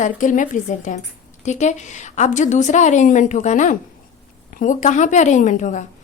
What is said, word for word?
Circle में present है। ठीक है, अब जो दूसरा अरेंजमेंट होगा ना, वो कहाँ पे अरेंजमेंट होगा,